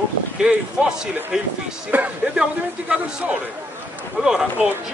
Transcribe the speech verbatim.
che è il fossile e il fissile, e abbiamo dimenticato il Sole. Allora oggi